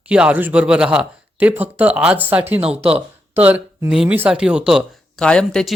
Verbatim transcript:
की आरुषबरोबर राहा ते फक्त आजसाठी नव्हतं तर नेहमीसाठी होतं. कायम त्याची